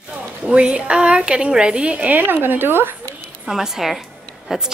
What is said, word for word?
We are getting ready and I'm gonna do Mama's hair.